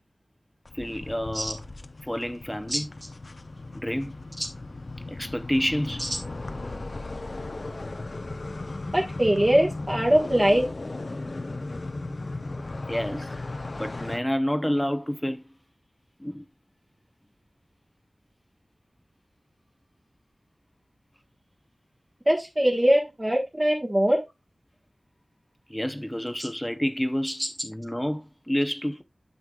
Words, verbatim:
Feel, uh, falling family, dream, expectations. But failure is part of life. Yes, but men are not allowed to fail. Does failure hurt men more? Yes, because of society give us no place to